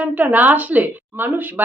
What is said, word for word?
টা না আসলে মানুষ